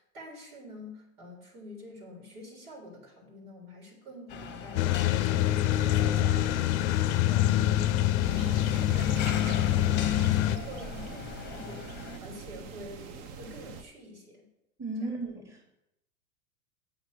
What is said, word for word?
但是呢，呃，出于这种学习效果的考虑呢，我们还是更鼓励大家在这个学习现场的这个基础上呢，呃，去更加的呃突破难度，而且会会更有趣一些，这样。嗯。